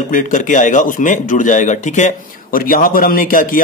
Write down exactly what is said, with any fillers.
Calculate करके आएगा उसमें जुड़ जाएगा, ठीक है। और यहां पर हमने क्या किया,